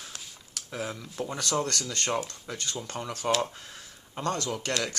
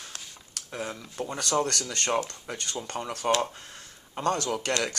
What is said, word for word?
Um, but when I saw this in the shop at just one pound, I thought I might as well get it,